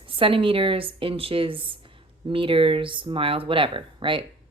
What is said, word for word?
centimeters, inches, meters, miles, whatever, right?